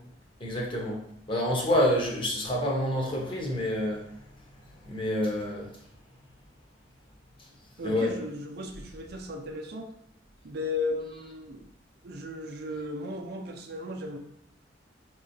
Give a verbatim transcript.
Exactement. Bah, en soi, je, ce ne sera pas mon entreprise, mais, euh, mais, euh, mais Ok, ouais. je, je vois ce que tu veux dire, c'est intéressant. Ben, euh, je, je, moi, moi, personnellement, j'aime